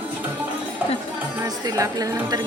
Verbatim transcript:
नसतील आपल्याला नंतर